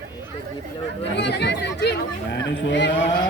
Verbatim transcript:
Dnyaneshwar